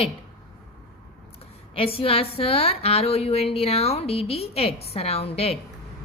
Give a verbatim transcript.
S U R, sir. R O U N D, round. D D, et. Surrounded.